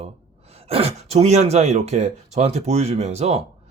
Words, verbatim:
종이 한 장 이렇게 저한테 보여주면서